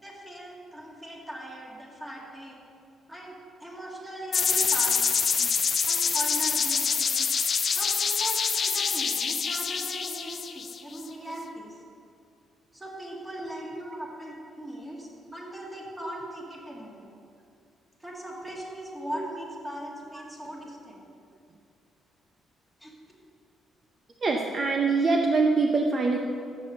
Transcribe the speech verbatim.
They feel um, feel tired, the fatigue, and emotionally also tired. And vulnerability. How people see the feelings rather than facing realities. So people like to upend needs until they can't take it anymore. That separation is what makes balance feel so distant. Yes, and yet when people find